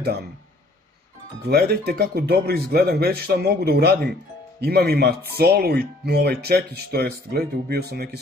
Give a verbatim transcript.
gledam. Gledajte kako dobro izgledam, gledajte šta mogu da uradim. Imam i macolu i ovaj čekić, to jest, gledajte, ubio sam neki